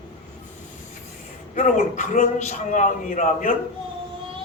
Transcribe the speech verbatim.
여러분, 그런 상황이라면